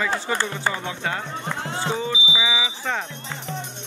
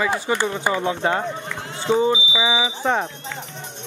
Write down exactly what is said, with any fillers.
किसको डोको छ लग्दा स्कोर पाँच सात।